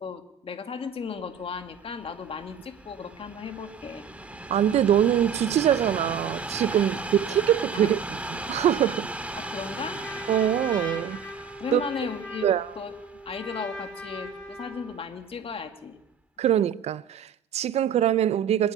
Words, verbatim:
또 내가 사진 찍는 거 좋아하니까 나도 많이 찍고 그렇게 한번 해볼게. 안 돼, 너는 주치자잖아. 지금 너 체격도 되게 아, 그런가? 커. 어. 너 오랜만에 우리 뭐야? 또 아이들하고 같이 또 사진도 많이 찍어야지. 그러니까. 지금 그러면 우리가